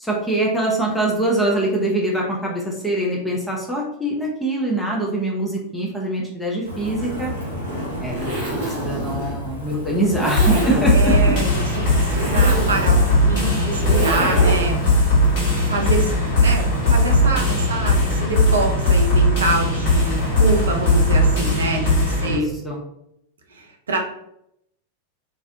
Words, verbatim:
Só que é aquelas são aquelas duas horas ali que eu deveria estar com a cabeça serena e pensar só aqui naquilo e nada, ouvir minha musiquinha e fazer minha atividade física. É, tô precisando me organizar. É, precisar parar um pouquinho, respirar, né, fazer esse né, fazer essa essa esse detox aí mental de culpa, vamos dizer assim, né, de você Isso. tra